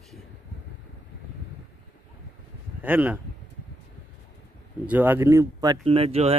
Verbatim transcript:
है ना। जो अग्निपथ में जो है